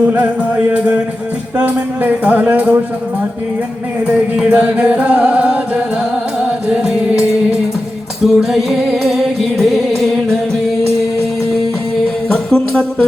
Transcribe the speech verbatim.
നായകൻ ചിത്തമെന്റെ കാലദോഷം മാറ്റി എന്നെ രാജരാജനേ തുണയേ കിടേണമേ. കക്കുന്നത്ത്